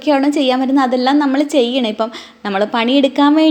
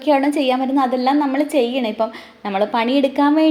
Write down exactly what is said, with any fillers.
ൊക്കെയാണോ ചെയ്യാൻ പറ്റുന്നത് അതെല്ലാം നമ്മൾ ചെയ്യണം. ഇപ്പം നമ്മൾ പണിയെടുക്കാൻ വേണ്ടി